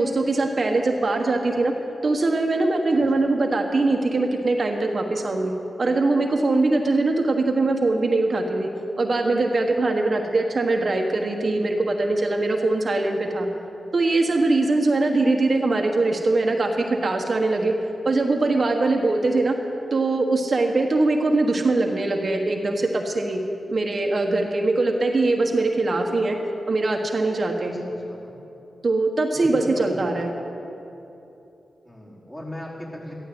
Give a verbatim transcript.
दोस्तों के साथ पहले जब बाहर जाती थी ना, तो उस समय में ना मैं अपने घर वालों को बताती ही नहीं थी कि मैं कितने टाइम तक वापस आऊँगी। और अगर वो मेरे को फ़ोन भी करते थे ना, तो कभी-कभी मैं फ़ोन भी नहीं उठाती थी और बाद में घर पे आके बहाने बनाती थी, अच्छा मैं ड्राइव कर रही थी, मेरे को पता नहीं चला, मेरा फ़ोन साइलेंट पे था। तो ये सब रीज़न्स जो है ना धीरे-धीरे हमारे जो रिश्तों में है ना काफ़ी खटास लाने लगे। और जब वो परिवार वाले बोलते थे ना, तो उस टाइम पे तो वो मेरे को अपने दुश्मन लगने लगे एकदम से, तब से ही मेरे अ, घर के। मेरे को लगता है कि ये बस मेरे खिलाफ ही हैं और मेरा अच्छा नहीं चाहते। तो तब से ही बस ये चलता आ रहा है। हुँ, और मैं आपकी तकलीफ़